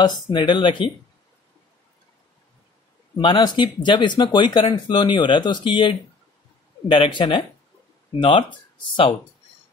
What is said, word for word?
पास needle रखी, माना उसकी जब इसमें कोई करंट फ्लो नहीं हो रहा है तो उसकी ये डायरेक्शन है नॉर्थ साउथ,